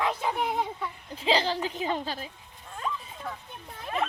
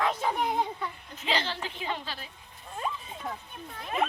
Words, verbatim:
এখান থেকে আমারে